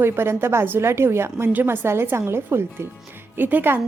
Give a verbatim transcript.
होईपर्यंत बाजूला ठेवूया, म्हणजे मसाले चांगले फुलतील. इथे कांदा